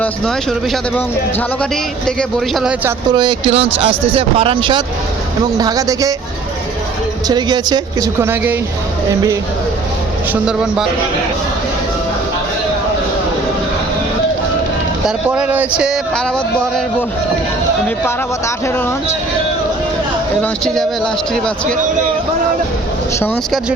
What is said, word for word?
নয় সুরভিসাদ এবং ঝালকাঠি থেকে বরিশাল হয়ে চাঁদপুর হয়ে একটি লঞ্চ আসতেছে ফারহান সাদ এবং ঢাকা থেকে ছেড়ে গিয়েছে কিছুক্ষণ আগেই এমভি সুন্দরবন। তারপরে রয়েছে পারাবত বহরের এমভি পারাবত আঠেরো লঞ্চ। এই লঞ্চটি যাবে লাস্ট্রি বাস্কেট সংস্কার